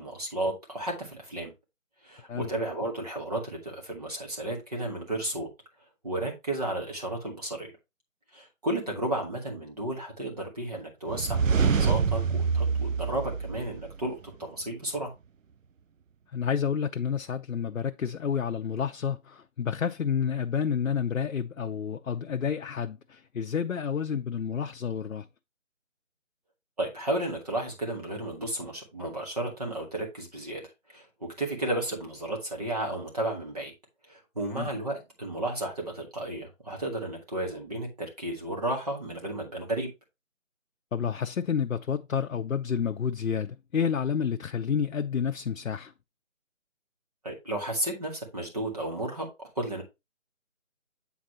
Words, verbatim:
المواصلات أو حتى في الأفلام. حلو. وتابع برضه الحوارات اللي بتبقى في المسلسلات كده من غير صوت، وركز على الإشارات البصرية. كل تجربة عامة من دول هتقدر بيها إنك توسع ملاحظاتك وت- وتدربك كمان إنك تلقط التفاصيل بسرعة. أنا عايز أقول لك إن أنا ساعات لمّا باركّز أوي على الملاحظة، باخاف إن أبان إن أنا مراقب أو أض أضايق حد، إزاي بقى أوازن بين الملاحظة والراحة؟ طيب حاول إنك تلاحظ كده من غير ما تبص مش- مباشرة أو تركز بزيادة، واكتفي كده بس بنظرات سريعة أو متابعة من بعيد. ومع فهمتك. الوقت الملاحظة هتبقى تلقائية، وهتقدر إنك توازن بين التركيز والراحة من غير ما تبان غريب. طب لو حسيت إني باتوتر أو بابذل مجهود زيادة، إيه العلامة اللي تخلّيني أدّي نفسي مساحة؟ طيب لو حسيت نفسك مشدود أو مرهق، خد